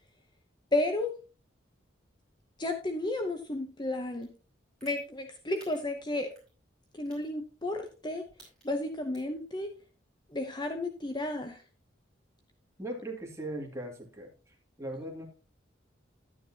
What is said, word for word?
pero ya teníamos un plan. Me, me explico, o sea, que, que no le importe básicamente dejarme tirada. No creo que sea el caso, Kat. La verdad no.